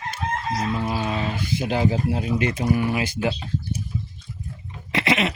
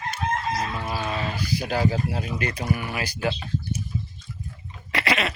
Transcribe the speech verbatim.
May mga sa dagat na rin ditong mga isda.